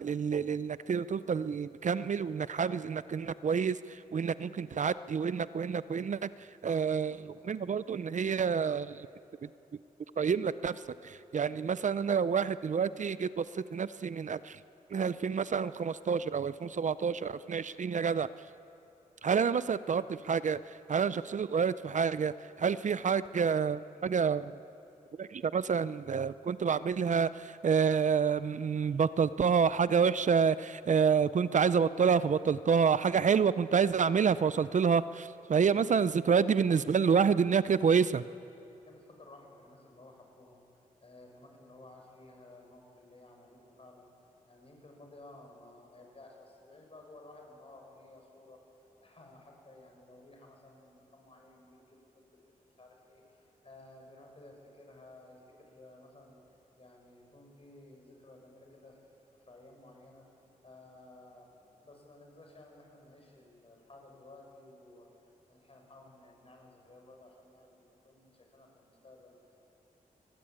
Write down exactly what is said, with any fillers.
لانك تقدر تفضل تكمل، وانك حافظ انك انك كويس، وانك ممكن تعدي، وانك وانك وانك آه ومنها برضو ان هي بت- بت- بتقيم لك نفسك. يعني مثلا انا لو واحد دلوقتي جيت بصيت لنفسي من من ألفين مثلا وخمستاشر او ألفين وسبعتاشر او ألفين وعشرين يا جدع، هل انا مثلا اتطورت في حاجه؟ هل انا شخصيتي اتغيرت في حاجه؟ هل في حاجه حاجه وحشه مثلا آه، كنت بعملها آه، م- بطلتها؟ حاجه وحشه آه، كنت عايز ابطلها فبطلتها؟ حاجه حلوه كنت عايز اعملها فوصلت لها؟ فهي مثلا الذكريات دي بالنسبه للواحد انها كده كويسه. كان يفتكر راحته في الناس اللي هو حبهم، آه، الأماكن اللي هو عاش فيها، المواقف اللي هي عملوه له فعلا. يعني يمكن الماضي اه ما, ما يرجعش، بس بيعيش بقى جوه الواحد إن هو أغنية صورة. حتى يعني لو ريحة مثلا من مكان معين بيجي الناس بتلبس مش عارف ايه، آه بيروح كده يفتكرها، يفتكر آه، مثلا يعني يكون في ذكرى جميلة كده في, في أيام معينة. آه بس ما ننساش يعني إن احنا نعيش الحاضر دلوقتي، وإن احنا نحاول نعمل ذكريات برضه عشان نكون شايفينها في المستقبل.